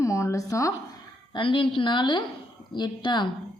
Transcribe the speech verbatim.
modulus of ரெண்டு into நாலு எட்டா